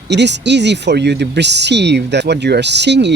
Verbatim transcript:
it is easy for you to perceive that what you are seeing